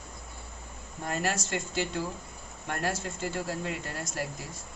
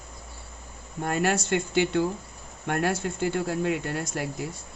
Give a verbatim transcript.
minus fifty-two. Minus fifty-two can be written as like this.